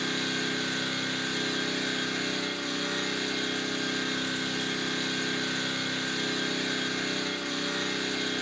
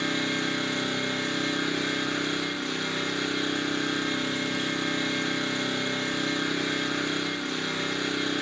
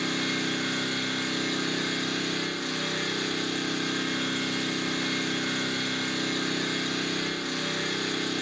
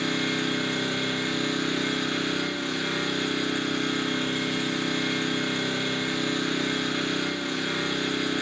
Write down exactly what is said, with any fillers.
(no speech)